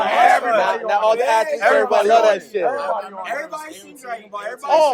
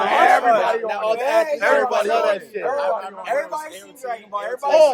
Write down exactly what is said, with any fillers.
Everybody on it. Everybody on it. Everybody on it. Everybody seen Dragon Ball. Everybody.